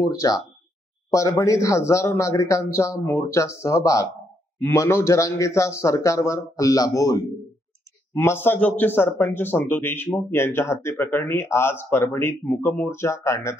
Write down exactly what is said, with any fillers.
मोर्चा परभणीत हजारो नागरिकांचा मोर्चा सहभाग, मनोज जरांगेचा सरकारवर हल्ला बोल। मस्साजोगचे सरपंच संतोष देशमुख यांच्या हत्येप्रकरणी आज परभणीत मूक मोर्चा काढण्यात